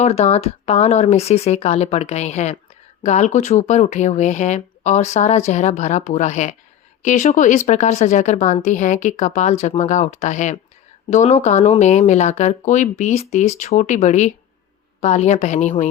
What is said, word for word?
और दांत पान और मिस्सी से काले पड़ गए हैं। गाल कुछ ऊपर उठे हुए हैं और सारा चेहरा भरा पूरा है। केशों को इस प्रकार सजाकर बांधती हैं कि कपाल जगमगा उठता है। दोनों कानों में मिलाकर कोई बीस तीस छोटी बड़ी बालियां पहनी हुई